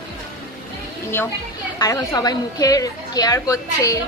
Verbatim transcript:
নিও। আর এখন সবাই মুখের কেয়ার করছে,